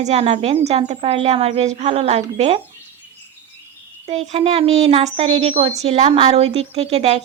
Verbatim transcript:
জানাবেন, জানতে পারলে আমার বেশ ভালো লাগবে। তো এখানে আমি নাস্তা রেডি করছিলাম আর ওই দিক থেকে দেখ